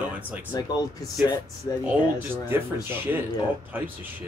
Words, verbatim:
know, it's like like old cassettes that he old, has just around different shit, yeah. all types of shit.